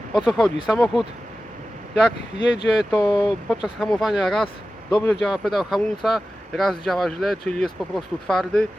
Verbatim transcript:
O co chodzi? Samochód jak jedzie, to podczas hamowania raz dobrze działa pedał hamulca, raz działa źle, czyli jest po prostu twardy.